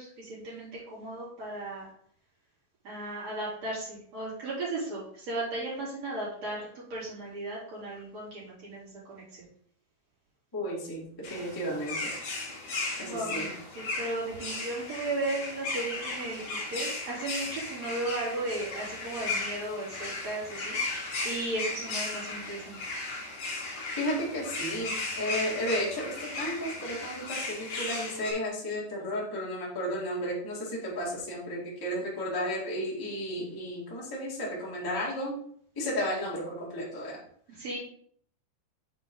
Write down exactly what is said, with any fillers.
suficientemente cómodo para uh, adaptarse. O creo que es eso, se batalla más en adaptar tu personalidad con alguien con quien no tienes esa conexión. Uy, sí, definitivamente. Eso wow, sí. Pero definitivamente voy a ver una serie que me dijiste. Hace mucho que no veo algo de así como de miedo o de sectas así, y eso es una de las más interesantes. Fíjate que sí, eh, de hecho, he visto tantas, pero tantas películas y series así de terror, pero no me acuerdo el nombre. No sé si te pasa siempre que quieres recordar y, y, y ¿cómo se dice? Recomendar algo y se te va el nombre por completo, ¿verdad? Sí.